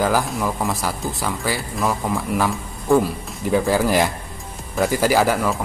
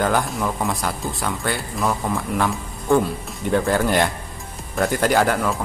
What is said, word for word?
adalah nol koma satu sampai nol koma enam ohm di B P R-nya ya. Berarti tadi ada nol